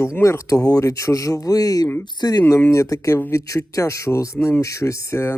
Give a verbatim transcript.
Вмер, хто говорить, що живий, все рівно мені таке відчуття, що з ним щось